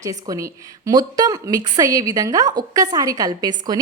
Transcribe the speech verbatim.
చేసుకొని మొత్తం మిక్స్ అయ్యే విధంగా ఒక్కసారి కలిపేసుకొని